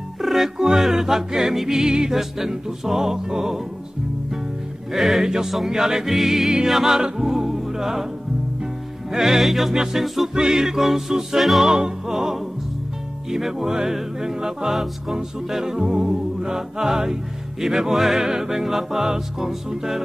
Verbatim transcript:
Recuerda que mi vida está en tus ojos, ellos son mi alegría y mi amargura, ellos me hacen sufrir con sus enojos y me vuelven la paz con su ternura, ay, y me vuelven la paz con su ternura.